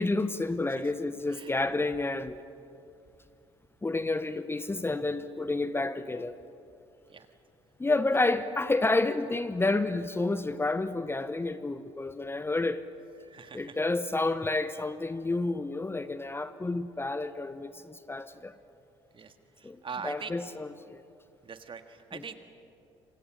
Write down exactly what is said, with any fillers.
It looks simple, I guess. It's just gathering and putting it into pieces and then putting it back together. Yeah. Yeah, but I, I, I didn't think there would be so much requirement for gathering it too, because when I heard it, it does sound like something new, you know, like an apple palette or mixing spatula. Yes. So Uh, I that think just sounds, yeah. that's correct. I think